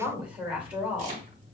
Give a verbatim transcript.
wrong with her after all.